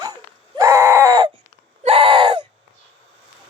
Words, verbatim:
(no speech)